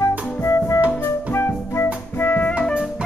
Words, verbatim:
(no speech)